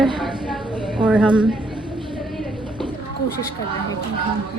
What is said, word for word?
और हम कोशिश कर रहे हैं कि हम